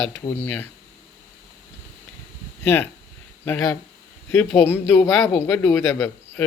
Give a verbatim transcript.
ขาดทุนไงเนี่ยนะครับคือผมดูพระผมก็ดูแต่แบบ